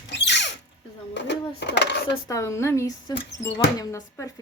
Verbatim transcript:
Заморилась. Так, все ставимо на місце. Бування в нас перфектно.